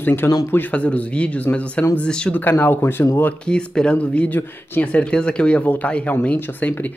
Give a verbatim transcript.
em que eu não pude fazer os vídeos, mas você não desistiu do canal, continuou aqui esperando o vídeo, tinha certeza que eu ia voltar e realmente eu sempre